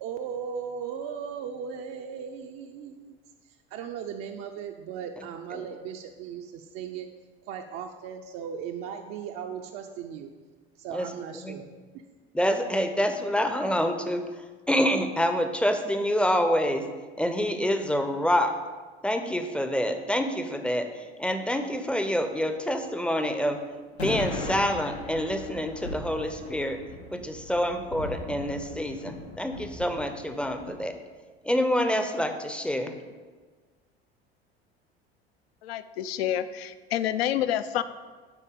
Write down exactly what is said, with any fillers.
always. I don't know the name of it, but um, my late bishop, we used to sing it quite often. So it might be I Will Trust in You. So That's I'm not sure. That's hey, that's what I hung on to. I would trust in you always, and He is a rock. Thank you for that. Thank you for that, and thank you for your your testimony of being silent and listening to the Holy Spirit, which is so important in this season. Thank you so much, Yvonne, for that. Anyone else like to share? I'd like to share. And the name of that song